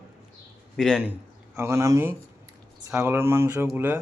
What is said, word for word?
বিরিয়ানি। এখন আমি ছাগলের মাংসগুলো